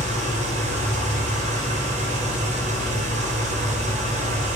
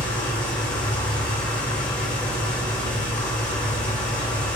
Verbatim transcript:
(no speech)